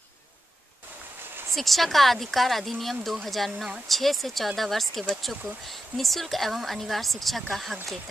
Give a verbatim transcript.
शिक्षा का अधिकार अधिनियम दो हज़ार नौ छह से चौदह वर्ष के बच्चों को निःशुल्क एवं अनिवार्य शिक्षा का हक देता है।